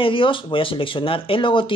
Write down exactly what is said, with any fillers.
medios voy a seleccionar el logotipo